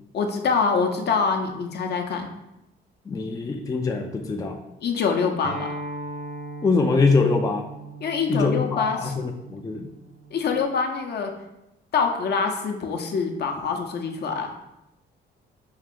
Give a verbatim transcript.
我知道啊，我知道啊，你你猜猜看，你听起来不知道，一九六八吧？为什么一九六八？因为一九一九六六八是八发生了什么事？一九六八那个道格拉斯博士把滑鼠设计出来啊。